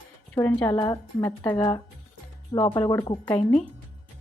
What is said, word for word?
చూడండి చాలా మెత్తగా లోపల కూడా కుక్ అయింది.